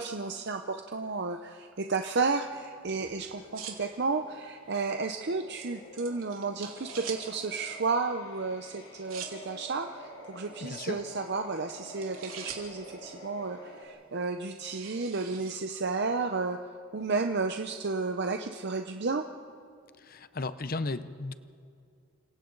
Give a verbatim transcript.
financier important euh, est à faire et, et je comprends complètement. Euh, Est-ce que tu peux m'en dire plus peut-être sur ce choix ou euh, cette, euh, cet achat pour que je puisse euh, savoir voilà, si c'est quelque chose effectivement euh, euh, d'utile, de nécessaire euh, ou même juste euh, voilà, qui te ferait du bien? Alors, il y en a